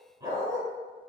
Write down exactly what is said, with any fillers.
(no speech)